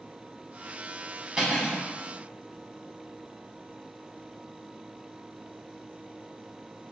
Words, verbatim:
(no speech)